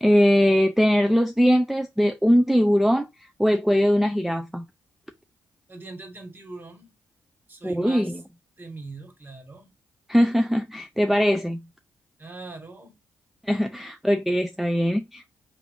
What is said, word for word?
eh, tener los dientes de un tiburón o el cuello de una jirafa? Los dientes de un tiburón. Soy Uy, más temido, claro. ¿te parece? Claro. Ok, está bien.